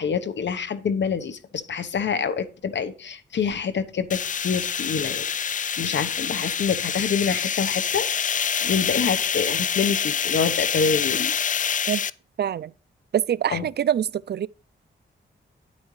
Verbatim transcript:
حياته الى حد ما لذيذه، بس بحسها اوقات بتبقى ايه فيها حتت كده كتير تقيله يعني. مش عارفه، بحس انك هتاخدي منها حته وحته والباقي هت... هتلمي فيك اللي هو تمام يعني. فعلا. بس يبقى احنا اه كده مستقرين